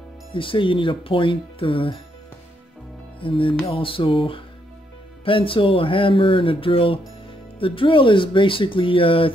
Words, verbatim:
They say you need a point uh, and then also pencil, a hammer, and a drill. The drill is basically uh,